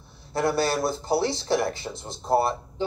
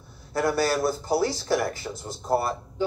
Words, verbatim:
And a man with police connections was caught